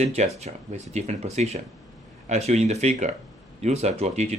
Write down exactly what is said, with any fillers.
gesture with different position. As shown in the figure, use a draw digit